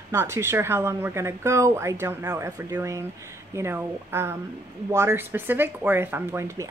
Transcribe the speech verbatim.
Not too sure how long we're going to go. I don't know if we're doing, you know, um, water specific or if I'm going to be